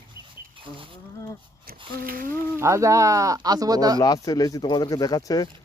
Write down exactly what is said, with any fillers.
আচ্ছা আসো তোমাদেরকে দেখাচ্ছে